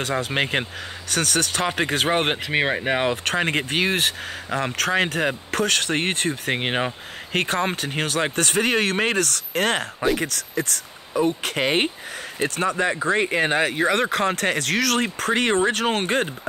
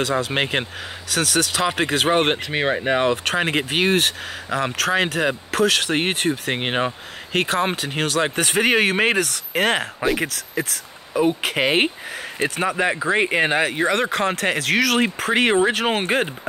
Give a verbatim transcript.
I was making, since this topic is relevant to me right now, of trying to get views, um, trying to push the YouTube thing, you know. He commented, he was like, this video you made is, yeah, like it's, it's okay. It's not that great, and uh, your other content is usually pretty original and good.